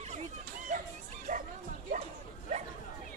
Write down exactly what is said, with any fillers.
huit.